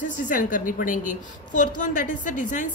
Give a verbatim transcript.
Design करनी पड़ेंगी। Fourth one that is the design